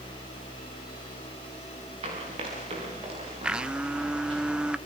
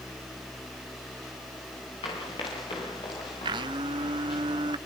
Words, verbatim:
(no speech)